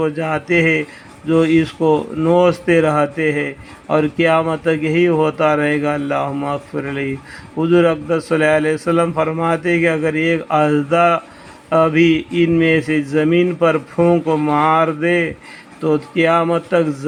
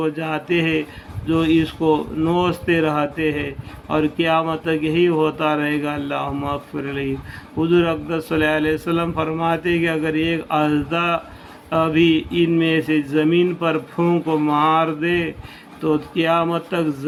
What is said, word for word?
जाते हैं जो इसको नोचते रहते हैं और क़यामत तक यही होता रहेगा। अल्लाहुम्मा अग़फ़िर ली। हुज़ूर अक़दस सल्लल्लाहु अलैहि वसल्लम फरमाते कि अगर एक अज़दा अभी इनमें से ज़मीन पर फूंक मार दे तो क़यामत तक